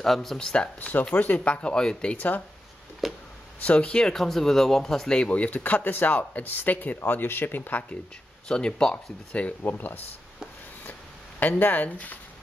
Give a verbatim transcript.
um, some steps. So first you back up all your data. So here it comes with a OnePlus label. You have to cut this out and stick it on your shipping package. So on your box, you have to say OnePlus. And then